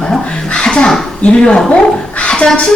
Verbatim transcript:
가장 인류하고 가장